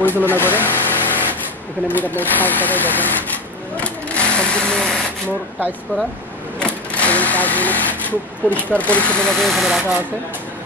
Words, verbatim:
পরিচালনা করে। এখানে মিট আপনার সাইড টাকায় দেখেন সম্পূর্ণ ফ্লোর টাইস করা এবং কাজগুলো খুব পরিষ্কার পরিচ্ছন্নভাবে এখানে রাখা আছে।